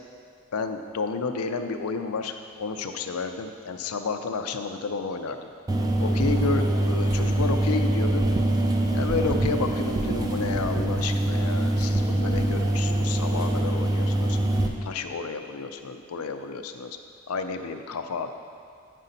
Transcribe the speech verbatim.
Ben domino denilen bir oyun var. Onu çok severdim. Yani sabahtan akşama kadar onu oynardım. Okey'i gör, çocuklar okey'e gidiyordu. Ya böyle okey'e bakıyordum, dedim bu ne ya Allah aşkına ya. Siz burada ne görmüşsünüz, sabaha kadar oynuyorsunuz. Taşı oraya vuruyorsunuz, buraya vuruyorsunuz. Ay ne bileyim kafa,